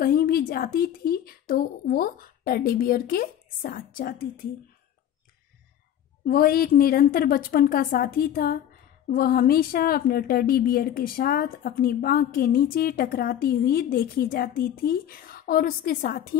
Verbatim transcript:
कहीं भी जाती थी तो वो टेडी बियर के साथ जाती थी। वह एक निरंतर बचपन का साथी था। वह हमेशा अपने टेडी बियर के साथ अपनी बाँह के नीचे टकराती हुई देखी जाती थी और उसके साथ ही